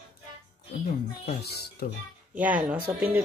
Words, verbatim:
Ayun, pass to. Yan, o. So, pindot